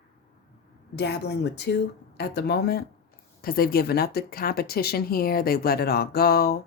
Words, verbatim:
dabbling with two at the moment because they've given up the competition here. They've let it all go.